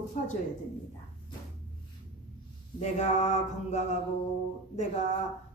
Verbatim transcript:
높아져야 됩니다. 내가 건강하고 내가